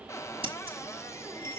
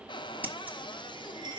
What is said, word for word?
(no speech)